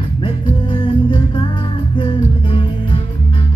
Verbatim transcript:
(no speech)